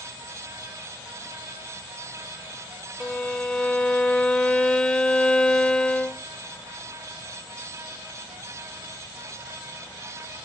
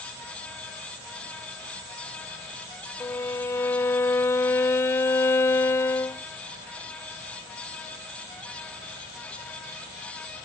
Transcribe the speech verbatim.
(no speech)